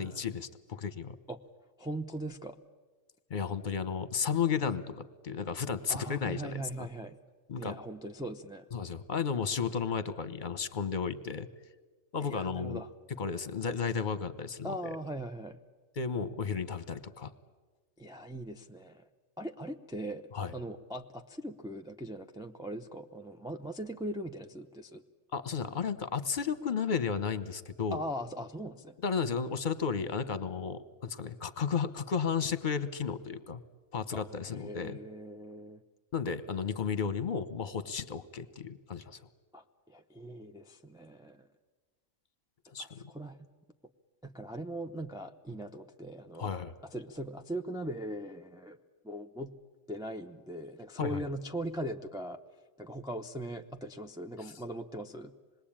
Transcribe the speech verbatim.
いちいでした、僕的には。あ、本当ですか。いや、本当にあの、サムゲタンとかっていう、なんか普段作れないじゃないですか。はいはいはいはい。なんか、本当にそうですね。そうですよ。ああいうのも仕事の前とかにあの仕込んでおいて、まあ、僕はあの、結構あれですね、在在宅ワークだったりするので、はいはいはい。で、もうお昼に食べたりとか。いや、いいですね。あれ、あれって、はい、あの、あ、圧力だけじゃなくて、なんかあれですか、あの、ま、混ぜてくれるみたいなやつです。あ、そうですね。あれなんか圧力鍋ではないんですけど、ああ、あ、そうなんですね。だからなんですよ。おっしゃる通り、あ、なんかあの、なんですかね、か、かくは、攪拌してくれる機能というか、パーツがあったりするので、なんで、あの、煮込み料理も、まあ、放置して OK っていう感じなんですよ。あ、いや、いいですね。確かに。そこら辺。だからあれもなんかいいなと思ってて、あの、はいはい。圧力、それこそ圧力鍋も持ってないんで、なんかそういうあの調理家電とか、なんか他おすすめあったりします？なんかまだ持ってます？